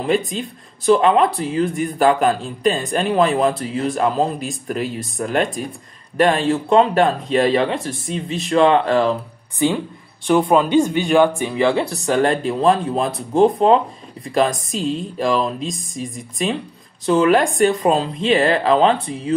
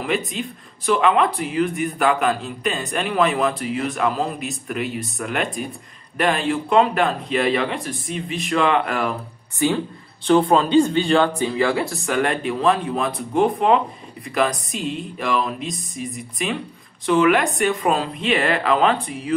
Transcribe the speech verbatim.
informative. So I want to use this dark and intense. Anyone you want to use among these three, you select it. Then you come down here, you're going to see visual um, theme. So from this visual theme, you are going to select the one you want to go for. If you can see, uh, this is the theme. So let's say from here, I want to use